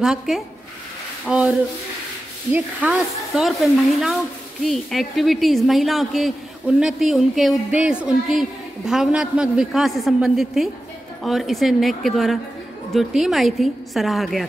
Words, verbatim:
भाग के। और ये खास तौर पे महिलाओं की एक्टिविटीज़, महिलाओं के उन्नति, उनके उद्देश्य, उनकी भावनात्मक विकास से संबंधित थी और इसे नेक के द्वारा जो टीम आई थी सराहा गया।